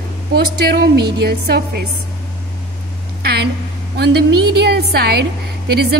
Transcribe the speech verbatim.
posteromedial surface, and on the medial side there is a